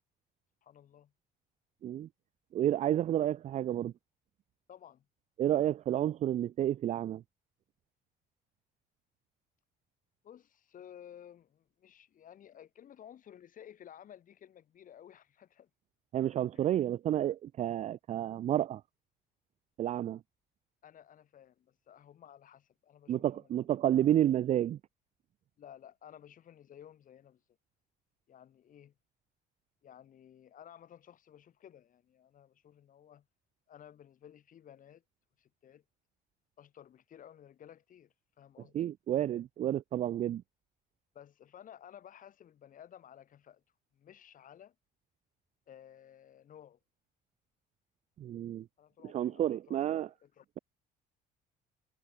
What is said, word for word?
سبحان الله. مم. وايه عايز اخد رايك في حاجه برضو. طبعا. ايه رايك في العنصر النسائي في العمل؟ بص، آه، مش يعني كلمة عنصر نسائي في العمل دي كلمة كبيرة قوي عامة. هي مش عنصريه، بس انا ك كمراه في العمل. انا انا فاهم، بس هم على حسب، انا بشوفهم متق... ان متقلبين المزاج. لا لا، انا بشوف ان زيهم زينا بالظبط. يعني ايه؟ يعني انا عامة شخص بشوف كده، يعني انا بشوف ان هو، انا بالنسبة لي في بنات وستات اشطر بكتير قوي من رجالة كتير، فاهم قصدي؟ اكيد وارد، وارد طبعا جدا. بس فانا انا بحاسب البني ادم على كفاءته، مش على آه نوعه. مم. انا طول مش عمري بقول عنصري اكرم ما. اكرم